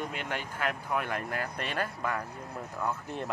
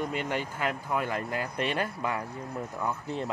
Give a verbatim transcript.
miền này tham thôi lại nè té nè bà nhưng mà ở kia